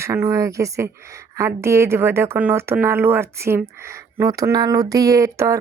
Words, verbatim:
কষানো হয়ে গেছে আর দিয়ে দিব দেখো নতুন আলু আর সিম। নতুন আলু দিয়ে তর